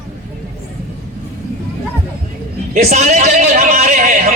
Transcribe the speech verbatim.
ये सारे जंगल हमारे हैं।